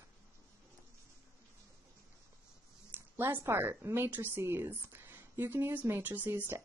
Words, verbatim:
Last part, matrices. You can use matrices to